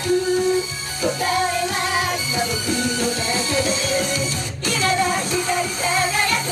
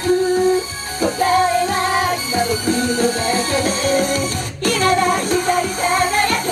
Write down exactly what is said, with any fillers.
(no speech)